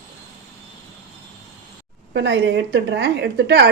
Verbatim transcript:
இப்போ நான் இதை எடுத்துடுறேன். எடுத்துட்டு